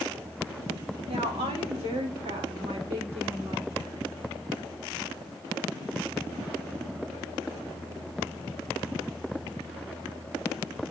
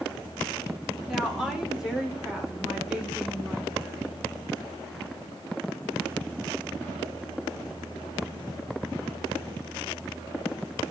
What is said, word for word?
Now, I am very proud of my big bean right here.